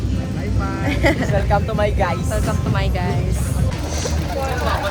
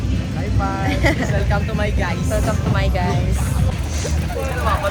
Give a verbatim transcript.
Hi, Paz! Welcome to my guys! Welcome to my guys!